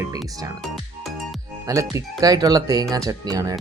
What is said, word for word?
ടേസ്റ്റാണ്. നല്ല തിക്കായിട്ടുള്ള തേങ്ങാ ചട്നിയാണ്.